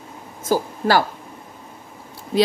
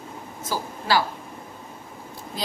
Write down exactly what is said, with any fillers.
So now